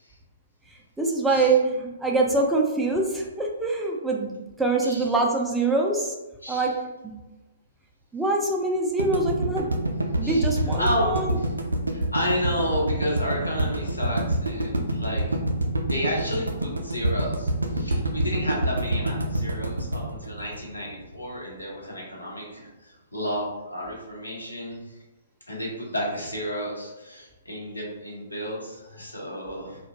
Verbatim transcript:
This is why I get so confused with currencies with lots of zeros. I'm like, why so many zeros? I cannot be just one Oh, coin. I know because our economy sucks, dude. Like, they actually put zeros. We didn't have that many amount of zeros up until nineteen ninety-four, and there was an economic law uh, reformation, and they put back the zeros in the in bills. So